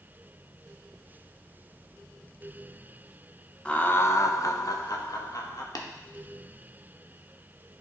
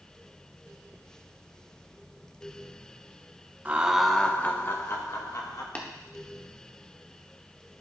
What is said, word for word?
Ah,